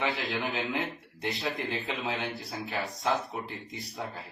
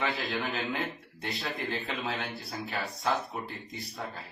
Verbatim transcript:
महाराष्ट्राच्या जनगणनेत देशातील एकल महिलांची संख्या सात कोटी तीस लाख आहे.